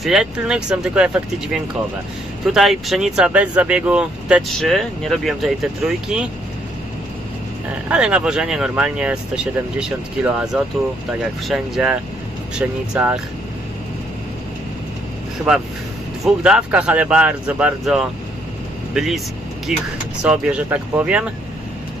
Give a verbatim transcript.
Świetlnych są tylko efekty dźwiękowe. Tutaj pszenica bez zabiegu T trzy, nie robiłem tutaj T trzy, ale nawożenie normalnie sto siedemdziesiąt kilo azotu, tak jak wszędzie w pszenicach. Chyba w dwóch dawkach, ale bardzo, bardzo bliskich sobie, że tak powiem.